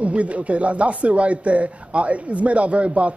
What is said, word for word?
with, okay, like that's it right there. Uh, it's made a very bad